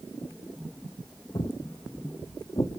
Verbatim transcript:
(no speech)